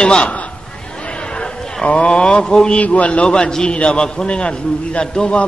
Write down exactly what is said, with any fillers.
Oh, phone you go and love a genie, but couldn't have Louisa Doba.